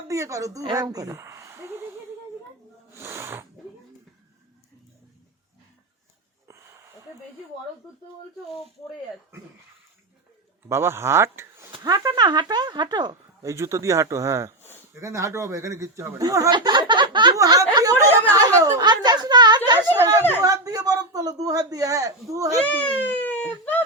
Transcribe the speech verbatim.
দিয়ে করো দু হাত দিয়ে দেখি দেখি এদিকে এদিকে ওকে বেশি বড় করতে বলছো ও পড়ে যাচ্ছে বাবা হাট হাঁটো না হাঁটো হাঁটো এই জুতো দিয়ে হাঁটো হ্যাঁ এখানে হাঁটো হবে এখানে কিচ্ছু হবে না দু হাত দু হাত দিয়ে পড়ে যাবে আচ্ছা না আচ্ছা দু হাত দিয়ে বরফ তোলো দু হাত দিয়ে হ্যাঁ দু হাত দিয়ে